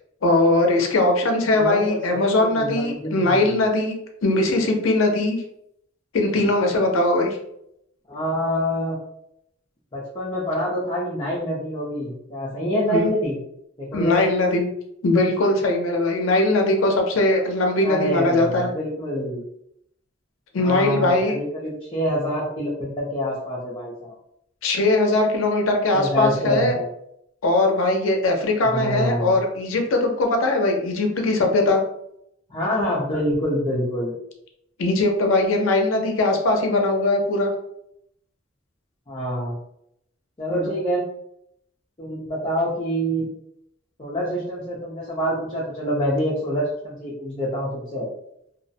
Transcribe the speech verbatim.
और इसके ऑप्शंस है भाई, अमेजोन नदी, नाइल नदी, मिसिसिपी नदी, इन तीनों में से बताओ भाई। आ, बचपन में पढ़ा तो था कि नाइल नदी होगी, क्या सही है नाइल नदी? देखो जरा। नाइल नदी बिल्कुल सही है भाई, नाइल नदी को सबसे लंबी नदी अरे माना जाता है। बिल्कुल। नाइल हाँ भाई करीब करीब छह हजार किलोमीटर के आसपास है भाई साहब। छह हजार किलोमीटर के छह हजार आसपास है। किलोमीटर और भाई ये अफ्रीका में है। हाँ और इजिप्ट तुमको पता है भाई, इजिप्ट की सभ्यता। हाँ हाँ बिल्कुल बिल्कुल। इजिप्ट भाई ये नाइल नदी के आसपास ही बना हुआ है पूरा। हाँ चलो ठीक है। तुम बताओ कि सोलर सिस्टम से तुमने सवाल पूछा, तो चलो मैं भी एक सोलर सिस्टम से ही पूछ देता हूँ तुमसे।